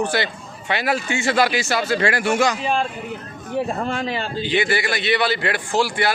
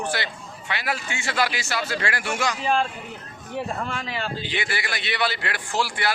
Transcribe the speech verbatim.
से फाइनल तीस हजार के हिसाब से भेड़ें दूंगा। ये देख लें, ये वाली भेड़ फुल तैयार